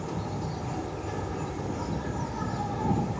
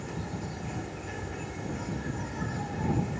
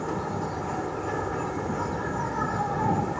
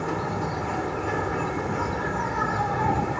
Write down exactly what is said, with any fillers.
(no speech)